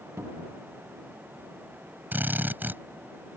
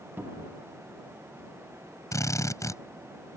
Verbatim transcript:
(no speech)